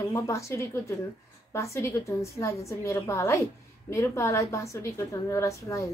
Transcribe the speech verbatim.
म बाँसुरीको धुन बाँसुरीको धुन सुनाइदिन्छु मेरो बालाई मेरो बालाई बाँसुरीको धुन एउटा सुनाइ